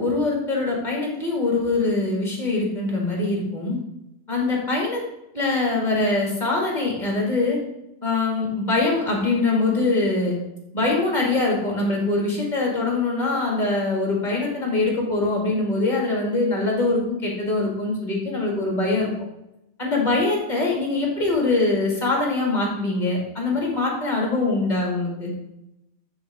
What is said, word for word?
ஒரு ஒருத்தரோட பயணத்திலயும் ஒரு ஒரு விஷயம் இருக்குன்ற மாரி இருக்கும். அந்த பயணத்துல வர சாதனை அதாவது ஆம் பயம் அப்படின்றபோது பயமும் நெறையா இருக்கும். நம்மளுக்கு ஒரு விஷயத்த தொடங்கணும்னா, அந்த ஒரு பயணத்த நம்ம எடுக்க போறோம் அப்படின்னும்போதே, அதுல வந்து நல்லதும் இருக்கும், கெட்டதும் இருக்கும்னு சொல்லிட்டு நம்மளுக்கு ஒரு பயம் இருக்கும். அந்த பயத்த நீங்க எப்படி ஒரு சாதனையா மாத்துவீங்க? அந்த மாரி மாத்துன அனுபவம் உண்டா உங்களுக்கு?